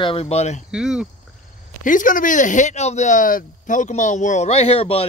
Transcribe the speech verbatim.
Everybody, Ooh. He's gonna be the hit of the Pokemon world right here, buddy.